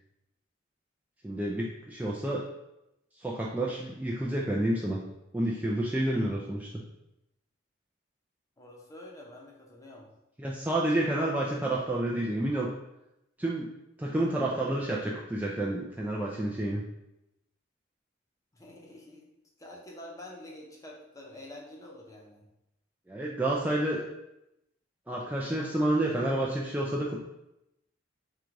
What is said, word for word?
Şimdi bir şey olsa sokaklar yıkılacak, ben diyeyim sana. on iki yıldır şey dönüyorlar sonuçta. Orası öyle, ben de katılıyorum. Ya sadece Fenerbahçe taraftarları diyecek. Emin ol. Tüm takımın taraftarları şey yapacak, kutlayacak yani Fenerbahçe'nin şeyini. Herkes abi, ben bile gelip çıkar kutlarım. Eğlenceli olur yani. Ya evet, Galatasaraylı arkadaşlar hepsi bana diyor, Fenerbahçe bir şey olsa da kut-